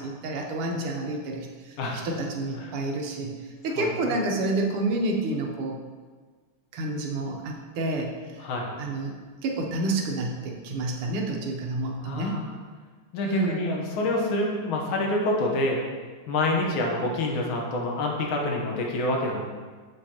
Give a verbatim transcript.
言ったり、あとワンちゃん歩いてる人たちもいっぱいいるし、で結構なんかそれでコミュニティのこう感じもあって、はあの結構楽しくなってきましたね、途中からもっい。とね。ああ。じゃあ逆に、あの、それをするま、されることで、毎日あの、ご近所さんとの安否確認もできるわけで